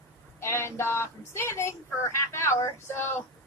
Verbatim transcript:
and uh, from standing for a half hour. So